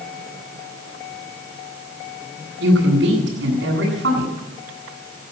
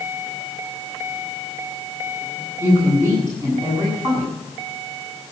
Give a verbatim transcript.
You can beat in every fight.